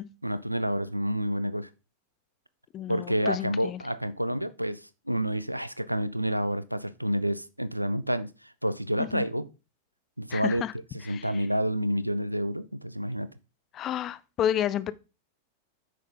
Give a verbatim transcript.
una tonelada ahora es un muy buen negocio. No, Porque pues acá en, Bo- increíble. acá en Colombia, pues uno dice, ah, es que acá no hay tuneladores para hacer túneles entre las montañas. Pues si yo la Ujú. traigo, se mueve sesenta mil a dos mil millones de euros. Entonces imagínate. Ah, podrías empezar